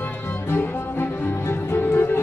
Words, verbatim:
(no speech)